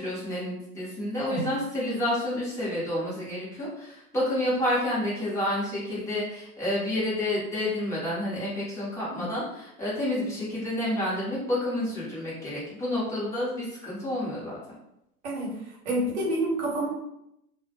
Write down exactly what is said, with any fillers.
sürüyorsun elin sitesinde. O yüzden sterilizasyon üst seviyede olması gerekiyor. Bakım yaparken de keza aynı şekilde e, bir yere de değdirmeden, hani enfeksiyon kapmadan e, temiz bir şekilde nemlendirmek, bakımını sürdürmek gerekir. Bu noktada da bir sıkıntı olmuyor zaten. Evet. Eee, bir de benim kafam